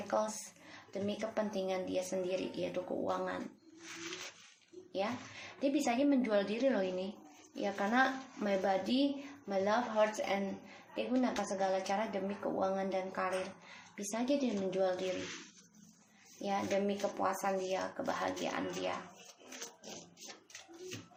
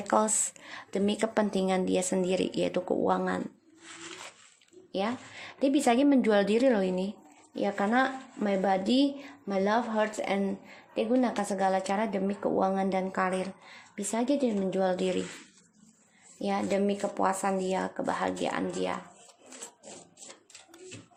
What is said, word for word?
cost demi kepentingan dia sendiri, yaitu keuangan. Ya, dia bisa aja menjual diri loh ini. Ya, karena my body, my love hurts, and dia gunakan segala cara demi keuangan dan karir. Bisa aja dia menjual diri. Ya, demi kepuasan dia, kebahagiaan dia.